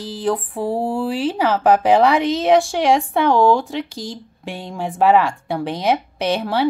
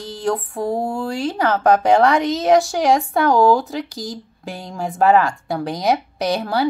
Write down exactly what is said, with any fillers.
E eu fui na papelaria e achei essa outra aqui, bem mais barata. Também é permanente.